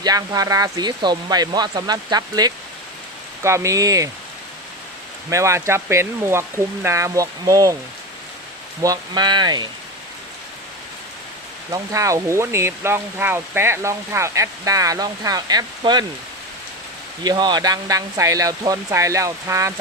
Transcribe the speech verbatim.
ยางพาราสีสมใบเหมาะสำหรับจับเล็กก็มีไม่ว่าจะเป็นหมวกคุมหนาหมวกโมงหมวกไม้รองเท้าหูหนีบรองเท้าแตะรองเท้าแอดดารองเท้าแอปเปิ้ลยี่ห้อดังๆใส่แล้วทนใส่แล้วทาน